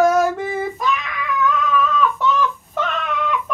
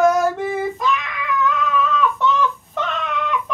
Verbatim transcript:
mi fa.